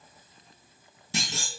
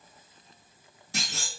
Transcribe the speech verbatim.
(no speech)